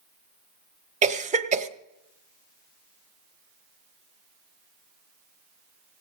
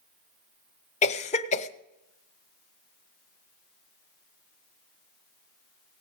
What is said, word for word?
(no speech)